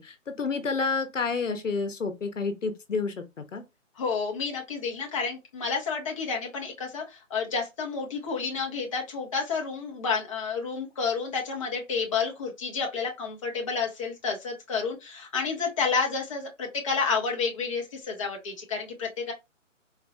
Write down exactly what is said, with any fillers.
तर तुम्ही त्याला काय असे सोपे काही टिप्स देऊ शकता का? हो, मी नक्कीच देईल ना, कारण मला असं वाटतं, की त्याने पण एक असं अ, जास्त मोठी खोली न घेता छोटासा रूम बांध अ, रूम करून त्याच्यामध्ये टेबल, खुर्ची जी आपल्याला कम्फर्टेबल असेल तसंच करून आणि जर त्याला जसं प्रत्येकाला आवड वेगवेगळी असते सजावटीची, कारण की प्रत्येकाला